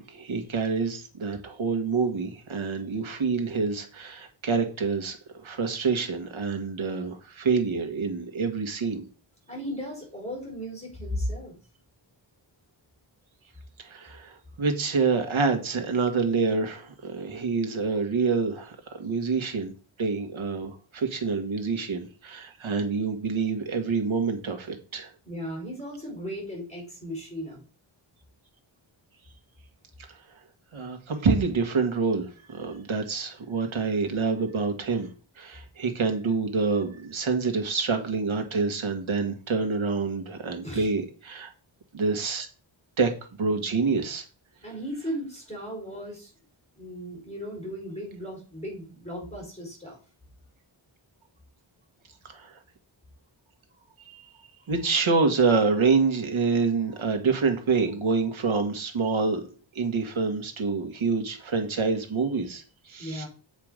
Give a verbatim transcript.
He carries that whole movie, and you feel his character's frustration and uh, failure in every scene. And he does all the music himself. Which uh, adds another layer. Uh, he's a real uh, musician playing a fictional musician, and you believe every moment of it. Yeah, he's also great in Ex Machina. Uh, completely different role. Um, that's what I love about him. He can do the sensitive, struggling artist and then turn around and play this tech bro genius. And he's in Star Wars, mm, you know, doing big block, big blockbuster stuff. Which shows a range in a different way, going from small indie films to huge franchise movies. Yeah.